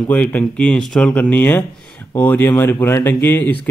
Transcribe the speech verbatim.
हमको एक टंकी इंस्टॉल करनी है और ये हमारी पुरानी टंकी, इसके